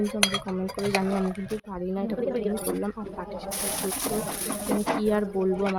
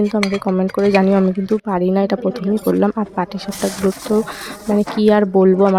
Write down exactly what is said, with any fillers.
কিন্তু আমাকে কমেন্ট করে জানিও। আমি কিন্তু পারি না, এটা প্রথমেই বললাম। আর পাটিসাপটার দূরত্ব মানে কি আর বলবো।